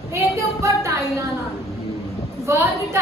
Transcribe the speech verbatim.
ਇਹਦੇ ਉੱਪਰ ਟਾਈਲਾਂ ਨਾਲ ਵਰਗ